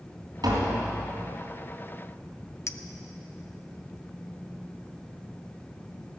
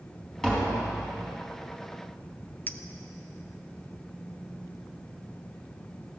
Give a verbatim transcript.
(no speech)